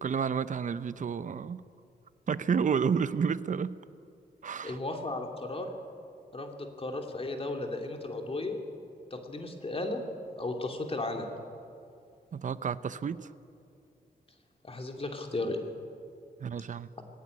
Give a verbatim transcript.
كل معلوماتي عن الفيتو أكيد هو من اختيارات. الموافقة على القرار، رفض القرار في أي دولة دائمة العضوية، تقديم استقالة، أو التصويت العلني. أتوقع التصويت. أحذف لك اختيارين. ماشي يا عم.